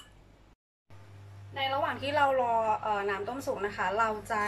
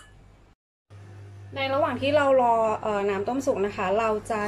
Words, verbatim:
ในระหว่างที่เรารอเอ่อน้ำต้มสุกนะคะเราจะ